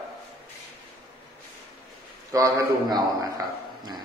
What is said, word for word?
ก็ถ้าดูเงานะครับ